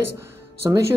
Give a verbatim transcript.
So make sure